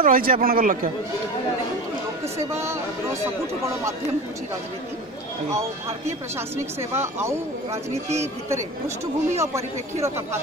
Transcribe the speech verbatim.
रही आपनकर लक्ष्य लोक सेवा सबुठ बड़ माध्यम होची राजनीति आ भारतीय प्रशासनिक सेवा आउ राजनीति भितरे पृष्ठभूमि और परिप्रेक्षी तफात